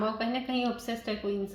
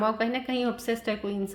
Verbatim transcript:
कहीं ना कहीं ऑब्सेस्ड है कोई इंसान।